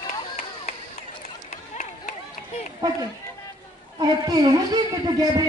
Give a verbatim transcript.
Okay. Okay, handing it to Gabriel.